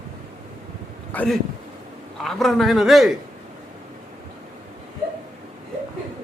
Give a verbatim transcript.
అరే ఆపరా నాయన రే.